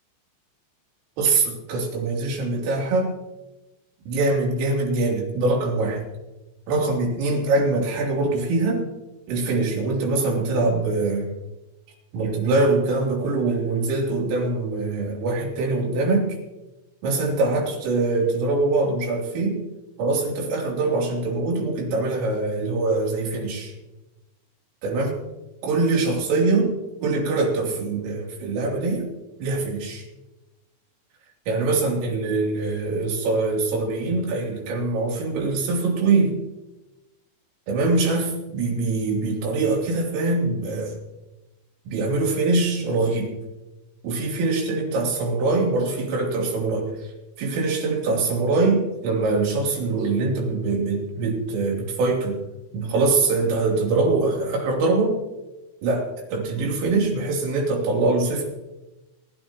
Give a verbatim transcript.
بص، الكستمايزيشن بتاعها جامد جامد جامد، ده رقم واحد. رقم اتنين، اجمد حاجه برضو فيها الفينش. لو انت مثلا بتلعب مالتي بلاير والكلام ده كله، ونزلت قدام آه، واحد تاني قدامك، مثلا انت قعدتوا ت- تضربوا بعض ومش عارف ايه، خلاص انت في اخر ضربه عشان تموته ممكن تعملها اللي هو زي فينش. تمام. كل شخصيه، كل كاركتر في ال- في اللعبه دي ليها فينش. يعني مثلا ال- ال- الص- الصليبيين اللي كانوا معروفين بالسيف الطويل، تمام، مش عارف بي- بي- بطريقه كده، فاهم، آه، بيعملوا فينش رهيب. وفي فينش تاني بتاع الساموراي، برضه في كاركتر ساموراي. في فينش تاني بتاع الساموراي، لما الشخص اللي اللي انت بت بت بت بتفايته خلاص انت هتضربه اخر آخر ضربه، لا انت بتديله فينش بحيث ان انت تطلع له صفر.